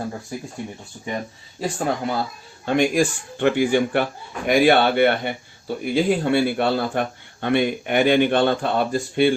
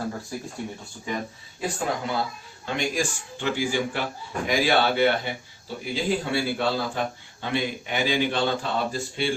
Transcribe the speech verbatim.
Number sixty metre square. इस तरह हम हमें इस ट्रेपेजियम का एरिया आ गया है। तो यही हमें निकालना था, हमें एरिया निकालना था ऑफ दिस फील्ड।